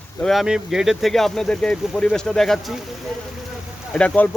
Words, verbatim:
তবে আমি গেটের থেকে আপনাদেরকে একটু পরিবেশটা দেখাচ্ছি। এটা কল্প